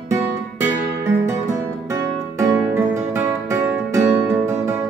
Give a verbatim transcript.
(no speech)